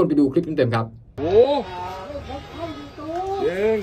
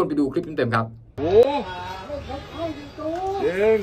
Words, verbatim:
ไปดูคลิปเต็มๆครับโอ้